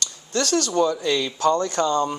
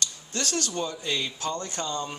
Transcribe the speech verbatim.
This is what a Polycom